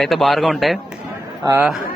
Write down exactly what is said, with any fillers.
అయితే బారుగా ఉంటాయి.